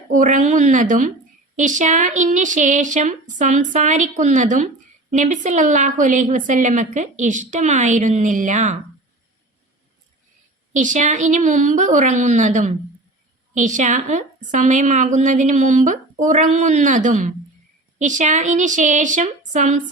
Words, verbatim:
ഉറങ്ങുന്നതും ഇശാഇന് ശേഷം സംസാരിക്കുന്നതും നബി സല്ലല്ലാഹു അലൈഹി വസല്ലമക്ക് ഇഷ്ടമായിരുന്നില്ല. ഇശാഇന് മുമ്പ് ഉറങ്ങുന്നതും ഇശാ സമയമാകുന്നതിന് മുമ്പ് ഉറങ്ങുന്നതും ഇശാഇന് ശേഷം സംസാ